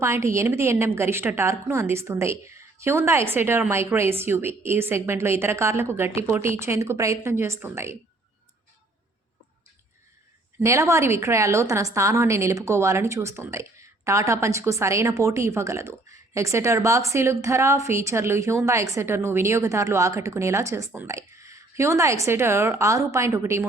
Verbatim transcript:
Point ఎనిమిది NM గరిష్ట టార్క్ను అందిస్తుంది. హ్యూందాయ్ ఎక్సైటర్ మైక్రో ఎస్యూవీ ఈ సెగ్మెంట్లో ఇతర కార్లకు గట్టి పోటీ ఇచ్చేందుకు ప్రయత్నం చేస్తుంది. నెలవారీ విక్రయాల్లో తన స్థానాన్ని నిలుపుకోవాలని చూస్తుంది. టాటా పంచ్కు సరైన పోటీ ఇవ్వగలదు. ఎక్సైటర్ బాక్సీ లుక్ ధర, ఫీచర్లు హ్యూందాయ్ ఎక్సైటర్ను వినియోగదారులు ఆకట్టుకునేలా చేస్తుంది. హ్యూందాయ్ ఎక్సైటర్ ఆరు పాయింట్ ఒకటి